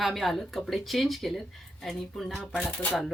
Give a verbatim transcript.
आम्ही आलोत, कपडे चेंज केलेत आणि पुन्हा आपण आता चाललो